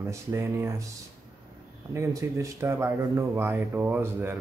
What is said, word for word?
miscellaneous, and you can see this tab. I don't know why it was there.